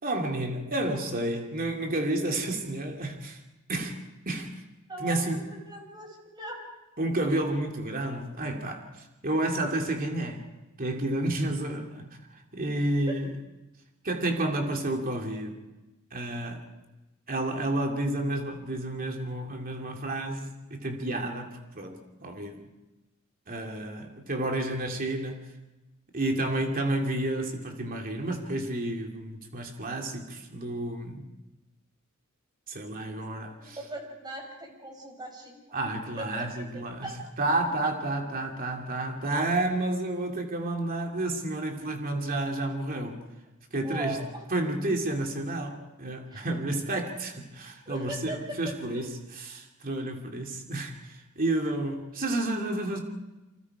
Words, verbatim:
Oh, menina, eu não sei. Nu- Nunca viste essa senhora? Tinha assim Honestamente, acho que não. um cabelo muito grande. Ai pá, eu essa até sei quem é, que é aqui da minha zona. E que até quando apareceu o Covid, eh, ela, ela diz a mesma, diz o mesmo, a mesma frase e tem piada, porque pronto, Covid. Eh, teve origem na China e também, também via assim partir-me a rir, mas depois vi muitos mais clássicos do, sei lá agora. O veterinário que tem que consultar a China. Ah, clássico, clássico. Tá, tá, tá, tá, tá, tá, tá, mas eu vou ter que abandonar. A senhora, infelizmente, já, já morreu. Fiquei triste. Oh, Foi notícia nacional. É, Respect. Ele mereceu. Fez por isso. Trabalhou por isso. E o do.